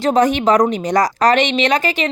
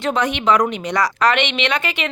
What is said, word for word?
ঐতিহ্যবাহী বারুণী মেলা। আর এই মেলাকে